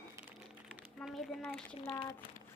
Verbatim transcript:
Mam jedenaście lat.